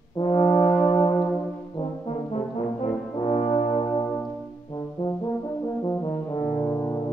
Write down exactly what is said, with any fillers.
(no speech)